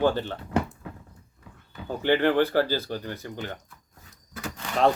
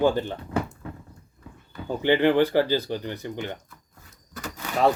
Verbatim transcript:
పోద్ది ఇట్లా ఒక ప్లేట్ మీద పోసి కట్ చేసుకోవచ్చు మీరు సింపుల్గా. కాల్